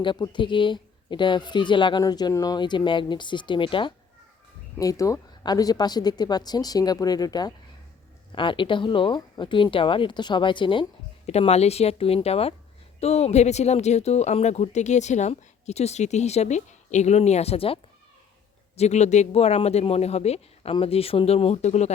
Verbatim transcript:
Singapore থেকে এটা ফ্রিজে লাগানোর জন্য এই যে ম্যাগনেট সিস্টেম, এটা এই তো। আর ওই যে পাশে দেখতে পাচ্ছেন সিঙ্গাপুরের ওটা। আর এটা হলো টুইন টাওয়ার, এটা তো সবাই চেনেন, এটা মালয়েশিয়ার টুইন টাওয়ার। তো ভেবেছিলাম যেহেতু আমরা ঘুরতে গিয়েছিলাম কিছু স্মৃতি হিসাবে এগুলো নিয়ে আসা যাক, যেগুলো দেখবো আর আমাদের মনে হবে আমাদের সুন্দর মুহূর্তগুলো